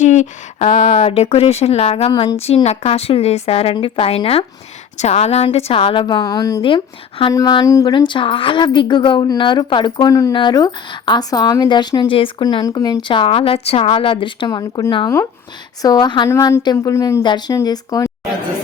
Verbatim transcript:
Decoration లాగా మంచి నకాషులు చేశారండి పైన. చాలా అంటే చాలా బాగుంది. హనుమాన్ కూడా చాలా బిగ్గుగా ఉన్నారు, పడుకొని ఉన్నారు. ఆ స్వామి దర్శనం చేసుకున్నందుకు మేము చాలా చాలా అదృష్టం అనుకున్నాము. సో హనుమాన్ టెంపుల్ మేము దర్శనం చేసుకొని